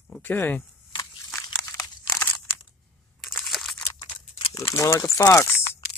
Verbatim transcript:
Okay. Look more like a fox.